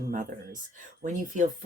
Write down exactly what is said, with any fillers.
mothers, when you feel